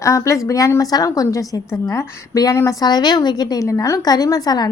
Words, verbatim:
Plus biryani மசாலாவும் கொஞ்சம் சேர்த்துங்க. பிரியாணி மசாலாவே உங்ககிட்ட இல்லைனாலும் கறி மசாலா